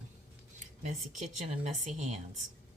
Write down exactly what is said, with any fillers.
Messy kitchen and messy hands.